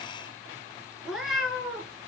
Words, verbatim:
(no speech)